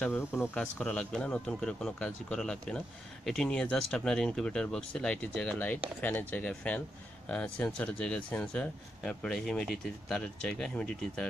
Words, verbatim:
এভাবে কোনো কাজ করা লাগবে না, নতুন করে কোনো কাজই করা লাগবে না। এটি নিয়ে জাস্ট আপনার ইনকিউবেটর বক্সে লাইটের জায়গায় লাইট, ফ্যানের জায়গায় ফ্যান, সেন্সরের জায়গায় সেন্সর, তারপরে হিউমিডিটি তারের জায়গায় হিউমিডিটি তার